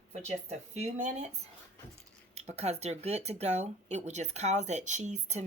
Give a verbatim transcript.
for just a few minutes because they're good to go. It will just cause that cheese to